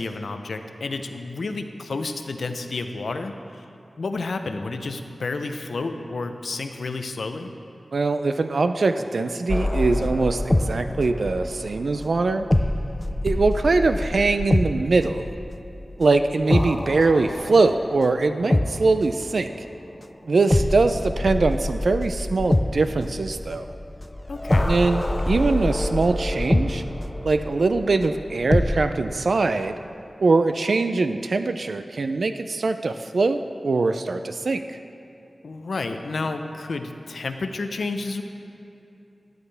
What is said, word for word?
of an object and it's really close to the density of water, what would happen? Would it just barely float or sink really slowly? Well, if an object's density is almost exactly the same as water, it will kind of hang in the middle. Like it maybe barely float or it might slowly sink. This does depend on some very small differences though. Okay. And even a small change, like a little bit of air trapped inside, or a change in temperature can make it start to float or start to sink. Right. Now, could temperature changes